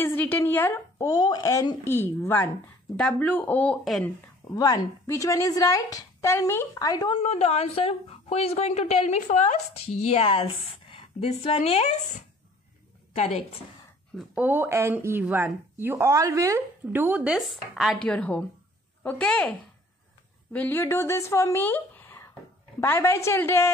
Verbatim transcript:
is written here O N E, one. W O N, one. Which one is right? Tell me. I don't know the answer. Who is going to tell me first? Yes. This one is correct. O N E, one. You all will do this at your home. Okay? Will you do this for me? Bye bye children.